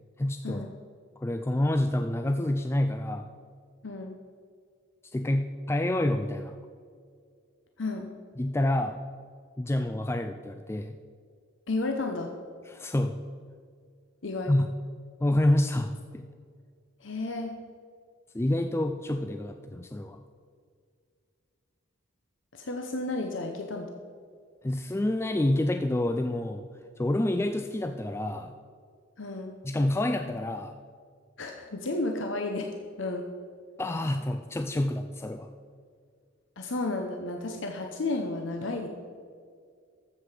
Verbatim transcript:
ちょっと、これこのままじゃ多分長続きしないから、うん、ちょっと一回変えようよみたいな、うん、言ったら、じゃあもう別れるって言われて。え、言われたんだ。そう。意外。わかりましたって。へえ。意外とショックでかかったけど、それは。それはすんなりじゃあいけたんだ。すんなりいけたけど、でも俺も意外と好きだったから、うん、しかも可愛かったから全部可愛いね。うん。ああ、ちょっとショックだった、それは。あ、そうなんだ。まあ、確かにはちねんは長い。